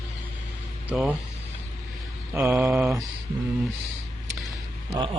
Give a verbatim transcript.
to a, a